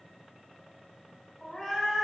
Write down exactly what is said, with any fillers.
(no speech)